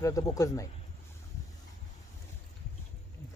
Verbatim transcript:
तर बुकच नाही.